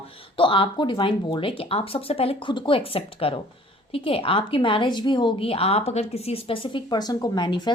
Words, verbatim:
तो आपको डिवाइन बोल रहे कि आप सबसे पहले खुद को एक्सेप्ट करो, ठीक है। आपकी मैरिज भी होगी, आप अगर किसी स्पेसिफिक पर्सन को मैनिफेस्ट